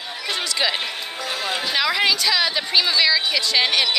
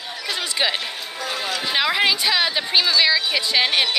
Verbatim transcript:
because it was good. It was. Now we're heading to the Primavera Kitchen in